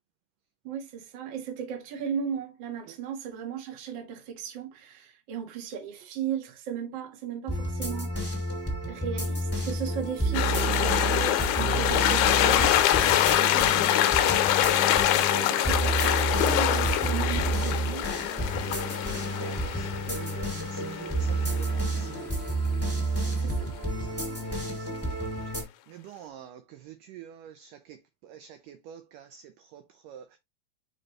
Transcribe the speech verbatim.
Ouais, c'est ça et c'était capturer le moment. Là, Mmh. maintenant, c'est vraiment chercher la perfection et en plus, il y a les filtres, c'est même pas c'est même pas forcément réaliste. Que ce soit des filtres ou des vidéos qui sont faites avec des I A, c'est pas forcément c'est pas forcément réaliste non plus. Ouais, c'est c'est plus ça peut paraître simple, C'est ça. mais c'est pas du tout. Mais bon, euh, que veux-tu, hein, chaque, ép- chaque époque a ses propres